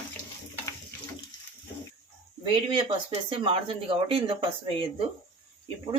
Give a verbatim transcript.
వేడి మీద పసుపు వేస్తే మాడుతుంది కాబట్టి ఇందులో పసుపు వేయొద్దు. ఇప్పుడు